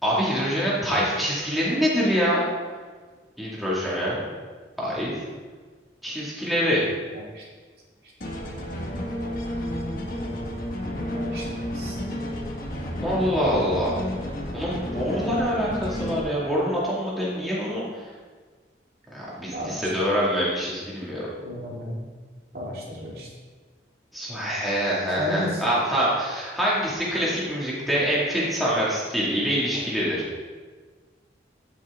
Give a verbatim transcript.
Abi hidrojene tayf çizgileri nedir ya? Hidrojene tayf çizgileri. Allah Allah. Bunun borla ne alakası var ya? Borun atom modeli niye bunu? Ya biz lisede öğrenmemişiz, bilmiyorum. Araştırıyor işte. Ah, tamam. Hangisi klasik müzikte en fit sanat stiliyle ilişkilidir?